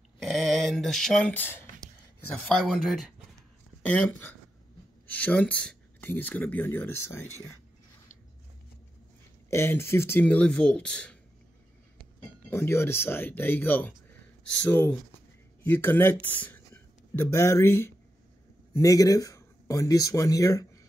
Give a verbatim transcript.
And the shunt is a five hundred amp shunt. I think it's going to be on the other side here. And fifty millivolts on the other side. There you go. So you connect the battery negative on this one here,